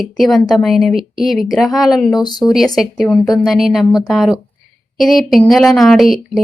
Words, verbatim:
శక్తివంతమైనవి. ఈ విగ్రహాలలో సూర్యశక్తి ఉంటుందని నమ్ముతారు. ఇది పింగళ నాడి